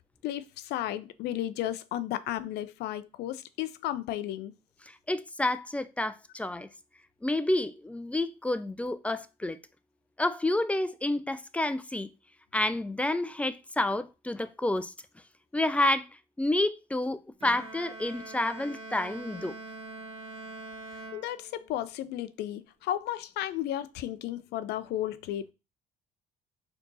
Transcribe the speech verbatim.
Cliffside villages on the Amalfi coast is compelling. It's such a tough choice. Maybe we could do a split. A few days in Tuscany and then head south to the coast. We had need to factor in travel time though. That's a possibility. How much time we are thinking for the whole trip?